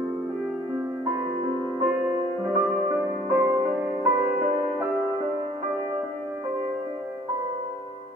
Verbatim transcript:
(no speech)